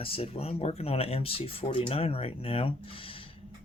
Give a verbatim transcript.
I said, well, I'm working on an M C forty-nine right now.